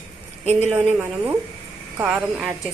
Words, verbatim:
ఇందులోనే మనము కారం యాడ్ చేసుకోవాలి.